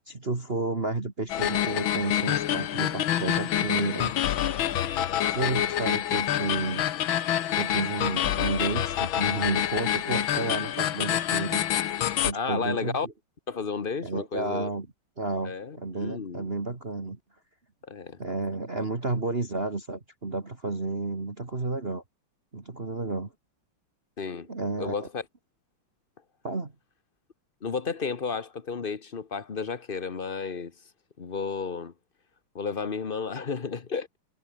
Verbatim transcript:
Se tu for mais do pescador, eu tenho que estar com a parte da primeira. Ele sabe que eu fui. Eu fiz um date, um ponto, pô, foi lá no parte da primeira. Ah, lá é legal? Pra fazer um date? É uma legal, coisa. Tal, É? é bem, é Hum, bem bacana. é. É, é muito arborizado, sabe? Tipo, dá pra fazer muita coisa legal. Muita coisa legal. Sim. Eu boto É, fé. fala. Não vou ter tempo, eu acho, pra ter um date no Parque da Jaqueira, mas vou, vou levar minha irmã lá.